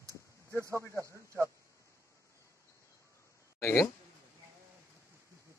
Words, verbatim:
যে ছবিটা আছে